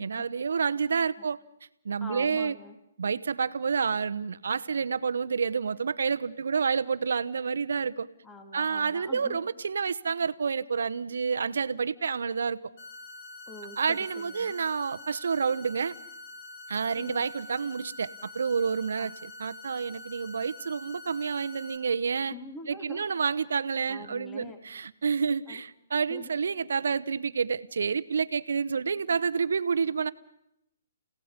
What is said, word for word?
ஏன்னா, அதிலேயே ஒரு அஞ்சு தான் இருக்கும். நம்மளே ஆமாங்க. பைட்ஸ பார்க்கும்போது ஆ ஆசையில என்ன பண்ணுவோம்னு தெரியாது. மொத்தமா கையில கொட்டி கூட வாயில போட்டுறலாம். அந்த மாரி தான் இருக்கும். ஆ ஆமா, அது ஆமா. வந்து ஒரு ரொம்ப சின்ன வயசு தாங்க இருக்கும். எனக்கு ஒரு அஞ்சு அஞ்சாவது படிப்பேன் அவ்வளதான் இருக்கும். ஓ! சரி, அப்டின்னும்போது சரிங்க. நான் ஃபர்ஸ்ட்டு ஒரு ரவுண்டுங்க. ஆ ரெண்டு வாய் குடுத்தாங்க முடிச்சுட்டேன். அப்புறம் ஒரு, ஒரு மணி நேரம் ஆச்சு. ஆ. தாத்தா எனக்கு நீங்க பைட்ஸ் ரொம்ப கம்மியா வாங்கி தந்தீங்க. ஏன்? எனக்கு இன்னொன்னு வாங்கி தாங்களேன் அப்டின்னு சொல்லி பாருங்களேன். அ. அப்டின்னு சொல்லி எங்க தாத்தாவ திருப்பி கேட்டேன். சரி பிள்ளை கேட்குதுன்னு சொல்லிட்டு எங்க தாத்தா திருப்பியும் கூட்டிட்டு போனாங்க.